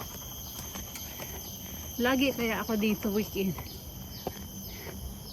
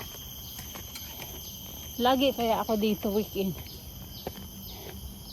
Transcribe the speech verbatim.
Lagi kaya ako dito weekend.